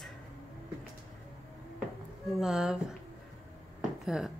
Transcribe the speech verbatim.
Love the